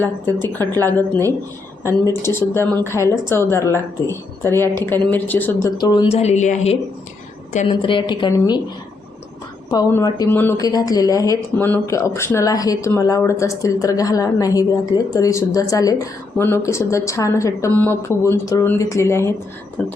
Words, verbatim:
लागते, तिखट लागत नाही आणि मिरचीसुद्धा मग खायला चवदार लागते. तर या ठिकाणी मिरचीसुद्धा तळून झालेली आहे. त्यानंतर या ठिकाणी मी पाऊण वाटी मनुके घातलेले आहेत. मनुके ऑप्शनल आहे, तुम्हाला आवडत असतील तर घाला, नाही घातले तरीसुद्धा चालेल. मनुकेसुद्धा छान असे टम्म फुगून तळून घेतलेले आहेत. तर